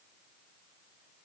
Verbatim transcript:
(no speech)